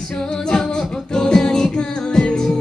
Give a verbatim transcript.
少女大人に変える